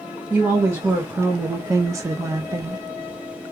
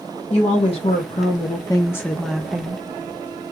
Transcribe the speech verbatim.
You always were, Pearl, little thing, said laughing.